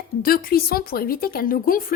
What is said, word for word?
de cuisson pour éviter qu'elle ne gonfle